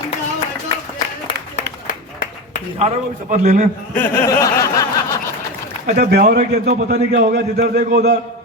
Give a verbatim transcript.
इशारा को भी शपथ ले लें। अच्छा ब्याह रख देता हूँ, पता नहीं क्या हो गया, जिधर देखो उधर